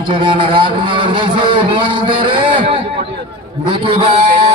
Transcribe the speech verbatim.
रात में देखिए